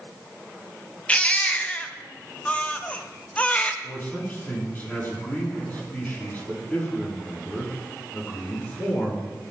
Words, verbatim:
Such things as a green species that differ in color, a green form,